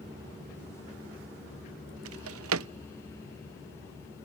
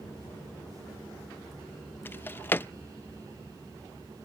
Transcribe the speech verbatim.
(no speech)